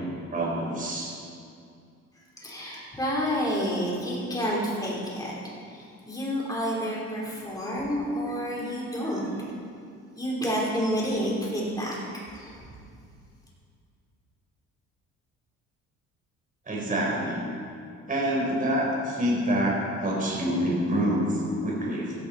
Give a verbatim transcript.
problems. Right, you can't fake it. You either perform or you don't. You get immediate feedback. Exactly. And that feedback helps you improve quickly.